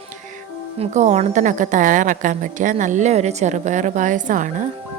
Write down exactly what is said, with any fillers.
നമുക്ക് ഓണത്തിനൊക്കെ തയ്യാറാക്കാൻ പറ്റിയ നല്ലൊരു ചെറുപയർ പായസമാണ്.